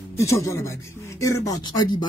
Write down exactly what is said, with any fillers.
It's all about it.